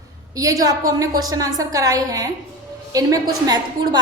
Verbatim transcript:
ये जो आपको हमने क्वेश्चन आंसर कराए हैं, इनमें कुछ महत्वपूर्ण